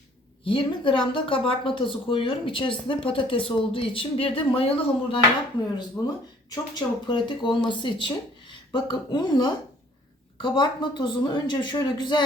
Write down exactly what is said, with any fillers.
yirmi gram da kabartma tozu koyuyorum. İçerisinde patates olduğu için. Bir de mayalı hamurdan yapmıyoruz bunu. Çok çabuk pratik olması için. Bakın unla kabartma tozunu önce şöyle güzel